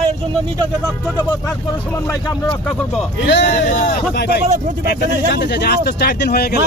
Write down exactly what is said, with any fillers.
এর জন্য নিজেদের রক্ত দেব, তারপরে সুমন ভাইকে আমরা রক্ষা করবো। আজকে চার দিন হয়ে গেল।